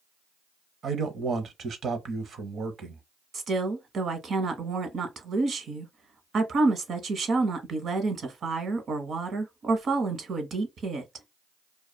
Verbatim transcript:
I don't want to stop you from working. Still, though I cannot warrant not to lose you, I promise that you shall not be led into fire or water or fall into a deep pit.